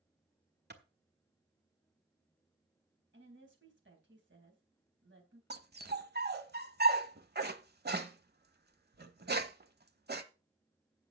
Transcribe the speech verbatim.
And in this respect, he says, let them...